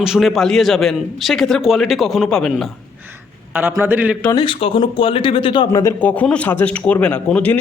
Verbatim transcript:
শুনে পালিয়ে যাবেন, সেক্ষেত্রে কোয়ালিটি কখনো পাবেন না। আর আপনাদের ইলেকট্রনিক্স কখনো কোয়ালিটি ব্যতীত আপনাদের কখনো সাজেস্ট করবে না কোনো জিনিস।